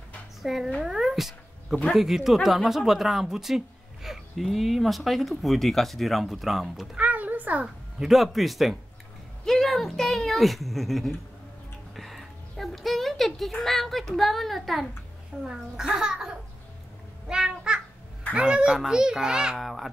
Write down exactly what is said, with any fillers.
Is, gak boleh kayak gitu, Tuhan. Masa buat rambut sih? Ih, masa kayak gitu boleh dikasih di rambut-rambut? Halus oh. Udah habis, Teng. Jadi rambutnya. Rambutnya jadi semangka banget, Tuhan. Semangka. Nangka. Nangka, nangka.